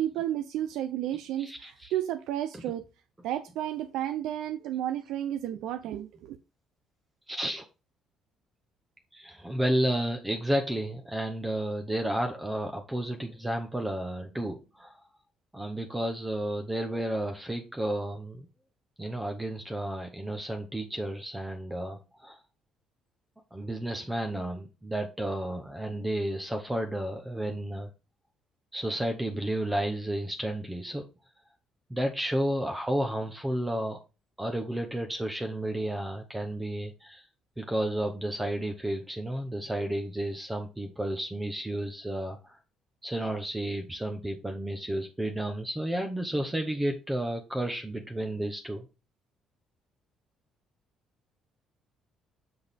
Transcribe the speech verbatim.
People misuse regulations to suppress truth. That's why independent monitoring is important. Well, uh, exactly, and uh, there are uh, opposite example uh, too, um, because uh, there were uh, fake, um, you know, against uh, innocent teachers and uh, businessmen um, that uh, and they suffered uh, when uh, society believed lies instantly. So that show how harmful uh, or regulated social media can be because of the side effects. You know, the side exists. Some people misuse uh, censorship, some people misuse freedom. So yeah, the society get uh, crushed between these two.